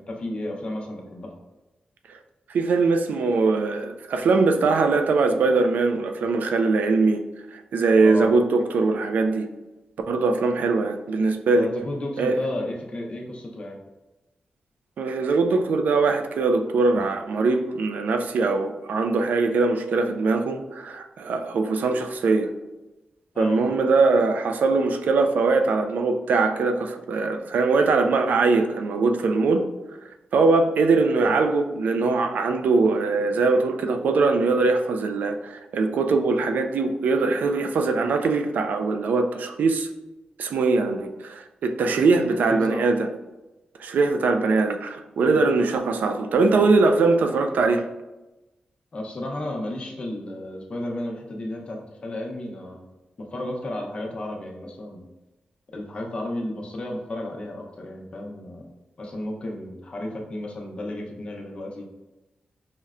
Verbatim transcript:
انت في ايه افلام مثلا بتحبها؟ في فيلم اسمه افلام بصراحه لا تبع سبايدر مان والافلام الخيال العلمي زي ذا اه. جود دكتور والحاجات دي، برضه افلام حلوه يعني بالنسبه ذا لي. جود دكتور ده ايه فكرة ايه قصته يعني؟ ذا جود دكتور ده واحد كده دكتور ع- مريض نفسي او عنده حاجه كده مشكله في دماغه، او فصام شخصيه. فالمهم ده حصل له مشكله فوقعت على دماغه بتاع كده كسر، فاهم؟ وقعت على دماغ عيل كان موجود في المول. فهو بقى قدر انه يعالجه لان هو عنده آه، زي ما تقول كده قدره انه يقدر يحفظ ال- الكتب والحاجات دي، ويقدر يحفظ الاناتومي بتاع او اللي هو التشخيص، اسمه ايه يعني، التشريح بتاع تشخيص البني اه. ادم. التشريح بتاع البني ادم، ويقدر انه يشخص على طول. طب انت قول لي الافلام اللي انت اتفرجت عليها. أنا بصراحة أنا ماليش في السبايدر مان والحتة دي اللي هي بتاعت الخيال العلمي. أنا بتفرج أكتر على الحاجات العربي يعني، مثلا الحاجات العربي المصرية بتفرج عليها أكتر يعني، فاهم؟ مثلا ممكن حريفة اتنين مثلا، ده اللي جه في دماغي دلوقتي.